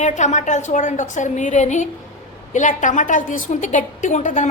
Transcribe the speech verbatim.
టమాటాలు చూడండి ఒకసారి మీరేని. ఇలా టమాటాలు తీసుకుంటే గట్టిగా ఉంటుంది అన్నమాట.